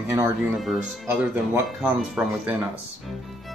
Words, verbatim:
in our universe other than what comes from within us.